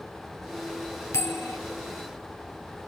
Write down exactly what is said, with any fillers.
(no speech)